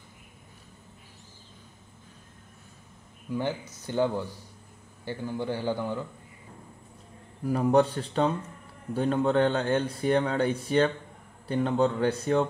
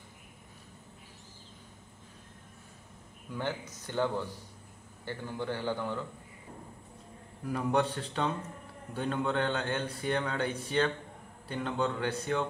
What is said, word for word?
math syllabus एक number है तुम नंबर सिस्टम दुई नंबर है एलसीएम एंड एचसीएफ तीन नंबर रेशियो